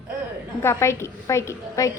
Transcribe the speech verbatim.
ఇంకా పైకి పైకి పైకి